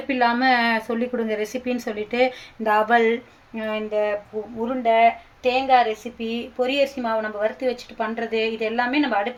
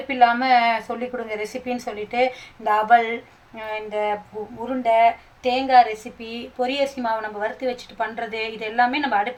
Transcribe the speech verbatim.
இல்லாமல் சொல்லி கொடுங்க ரெசிபின்னு சொல்லிட்டு இந்த அவல், இந்த உருண்டை, தேங்காய் ரெசிபி, பொரியரிசி மாவை நம்ம வறுத்து வச்சுட்டு பண்ணுறது, இது எல்லாமே நம்ம அடுப்பு